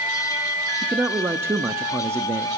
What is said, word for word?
He could not rely too much upon his advantage